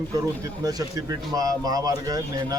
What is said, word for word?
करून तिथनं शक्तीपीठ महामार्ग नेणार.